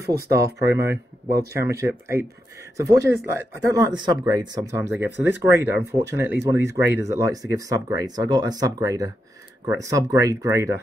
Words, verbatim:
full staff promo, World Championship, eight. So unfortunately, it's like, I don't like the subgrades sometimes they give. So this grader, unfortunately, is one of these graders that likes to give subgrades. So I got a subgrader, subgrade grader.